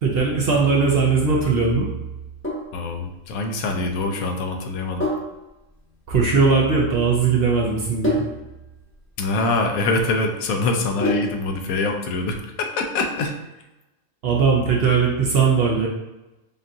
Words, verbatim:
Tekerlekli sandalye sahnesini hatırlıyor musun? Aa, hangi sahneydi o? Şu an tam hatırlayamadım. Koşuyorlardı ya, daha hızlı gidemez misin diye. Ha evet evet. Sonra sanayiye gidip modifiye yaptırıyordu. Adam tekerlekli sandalye.